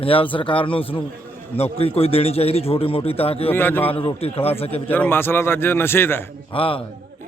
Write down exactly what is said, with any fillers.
ਪੰਜਾਬ ਸਰਕਾਰ ਨੂੰ ਉਸ ਨੂੰ ਨੌਕਰੀ ਕੋਈ ਦੇਣੀ ਚਾਹੀਦੀ ਛੋਟੀ ਮੋਟੀ ਤਾਂ ਕਿ ਉਹ ਆਪਣੀ ਮਾਂ ਨੂੰ ਰੋਟੀ ਖਿਲਾ ਸਕੇ ਵਿਚਾਰਾ। ਮਸਲਾ ਤਾਂ ਅੱਜ ਨਸ਼ੇ ਦਾ ਹੈ। ਹਾਂ,